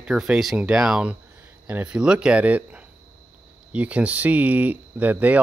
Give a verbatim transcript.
facing down, and if you look at it, you can see that they